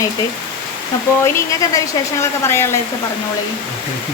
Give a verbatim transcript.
ആയിട്ട്. അപ്പോൾ ഇനി നിങ്ങൾക്ക് എന്താ വിശേഷങ്ങളൊക്കെ പറയാനുള്ളത് പറഞ്ഞോളൂ.